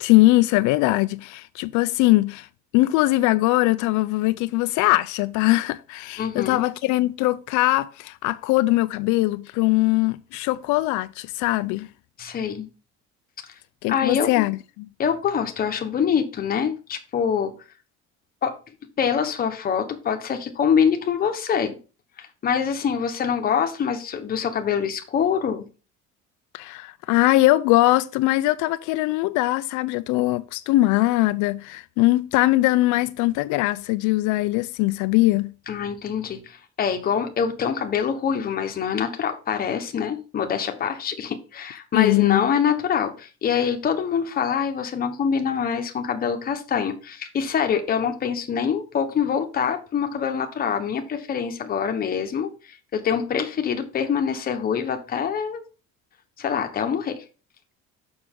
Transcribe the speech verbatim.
Sim, isso é verdade. Tipo assim, inclusive agora eu tava, vou ver o que que você acha, tá? Eu Uhum. tava querendo trocar a cor do meu cabelo pra um chocolate, sabe? O Sei. que que Ah, você eu, acha? eu gosto, eu acho bonito, né? Tipo, po- pela sua foto, pode ser que combine com você. Mas assim, você não gosta mais do seu cabelo escuro? Ah, eu gosto, mas eu tava querendo mudar, sabe? Já tô acostumada. Não tá me dando mais tanta graça de usar ele assim, sabia? Ah, entendi. É igual eu tenho um cabelo ruivo, mas não é natural. Parece, né? Modéstia à parte, mas não Sim. é natural. E aí todo mundo fala, ai, você não combina mais com cabelo castanho. E sério, eu não penso nem um pouco em voltar pro meu cabelo natural. A minha preferência agora mesmo, eu tenho preferido permanecer ruivo até, sei lá, até eu morrer.